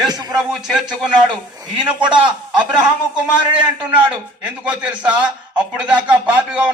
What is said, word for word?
యేసు ప్రభు చేర్చుకున్నాడు. ఈయన కూడా అబ్రహాము కుమారుడే అంటున్నాడు. ఎందుకో తెలుసా? అప్పుడు దాకా పాపిగా